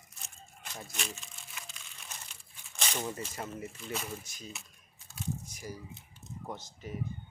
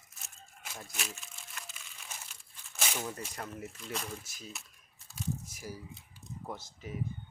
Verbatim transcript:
কাজে তোমাদের সামনে তুলে ধরছি সেই কষ্টের